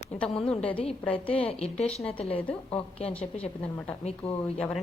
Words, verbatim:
ఇంతకుముందు ఉండేది, ఇప్పుడైతే ఇరిటేషన్ అయితే లేదు, ఓకే అని చెప్పి చెప్పింది అనమాట. మీకు ఎవరైనా